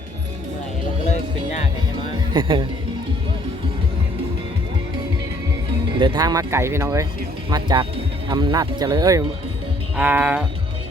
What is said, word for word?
เมื่อยแล้วก็เลยขึ้นยากไงใช่ไหมเดินทางมาไกลพี่น้องเอ้ยมาจากอำนาจเจริญเอ้ยอ่า